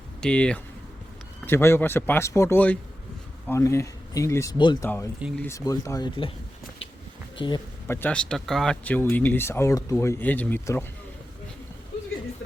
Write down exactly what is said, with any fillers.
કે જે ભાઈઓ પાસે પાસપોર્ટ હોય અને ઇંગ્લિશ બોલતા હોય ઇંગ્લિશ બોલતા હોય એટલે કે પચાસ ટકા જેવું ઇંગ્લિશ આવડતું હોય એ જ મિત્રો